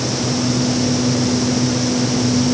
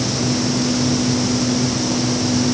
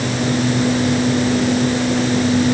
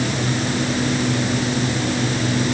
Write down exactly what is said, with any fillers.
(no speech)